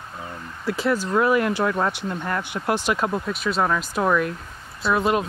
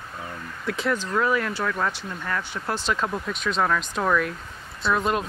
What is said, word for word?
Um, the kids really enjoyed watching them hatch. I posted a couple pictures on our story, or a little